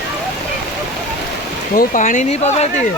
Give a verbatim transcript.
બહુ પાણી નહીં પકડતી.